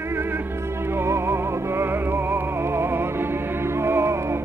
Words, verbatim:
(no speech)